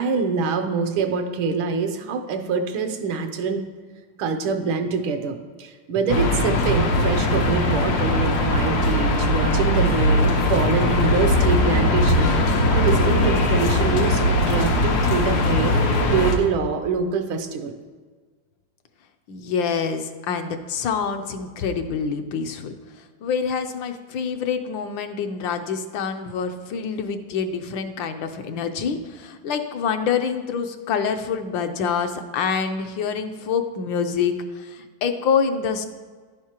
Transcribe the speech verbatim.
I love mostly about Kerala is how effortless nature and culture blend together. Whether it's sipping fresh coconut water at a high beach, watching the rain fall on Indus tea plantation, or listening to traditional music wafting through the air during a lo- local festival. Yes, and that sounds incredibly peaceful. Whereas my favorite moment in Rajasthan were filled with a different kind of energy, like wandering through colorful bazaars and hearing folk music echo in the